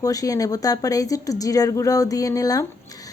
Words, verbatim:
কষিয়ে নেব। তারপর এই যে একটু জিরার গুঁড়াও দিয়ে নিলাম।